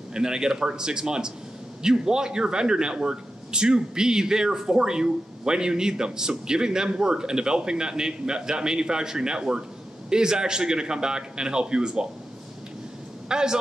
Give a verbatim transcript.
and then I get a part in six months. You want your vendor network to be there for you when you need them. So giving them work and developing that, that manufacturing network is actually going to come back and help you as well. As